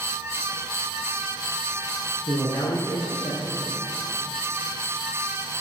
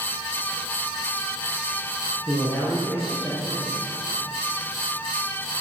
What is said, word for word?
We will now begin